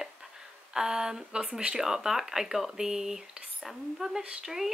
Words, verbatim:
Um, got some mystery art back. I got the December mystery.